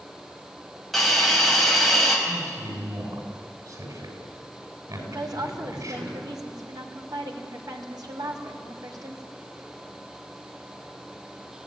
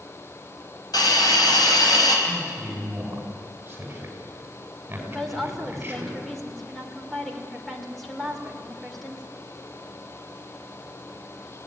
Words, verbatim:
Even more selfie. And but it also explains the reason he cannot confide against her friend Mister Lazarus in the first instance.